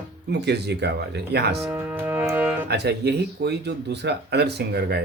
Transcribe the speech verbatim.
मुकेश जी का आवाज़ है यहाँ से। अच्छा, यही कोई जो दूसरा अदर सिंगर गाए